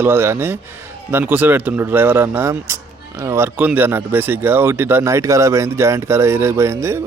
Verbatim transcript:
తెలియదు కానీ దాన్ని కూర్చోబెడుతుండు డ్రైవర్ అన్న. వర్క్ ఉంది అన్నట్టు బేసిక్గా. ఒకటి నైట్ ఖరాబ్ అయింది, జాయింట్ ఖరాబ్ ఏరైపోయింది.